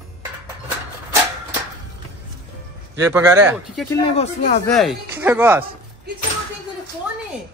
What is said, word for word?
E aí, Pangaré? O que, que é aquele negócio lá, velho? Que negócio? Por que, que você não tem telefone?